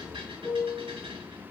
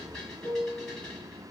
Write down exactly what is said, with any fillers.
(no speech)